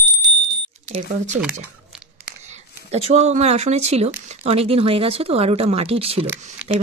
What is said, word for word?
এরপর হচ্ছে এইটা, তা ছোঁয়াও আমার আসনে ছিল, অনেক দিন হয়ে গেছে তো, আর ওটা মাটির ছিল, তাই